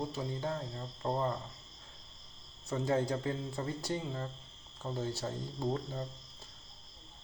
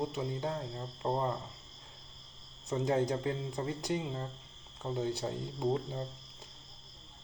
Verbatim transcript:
ตัวนี้ได้นะครับเพราะว่าส่วนใหญ่จะเป็นสวิตชิ่งนะครับก็เลยใช้บูทนะครับ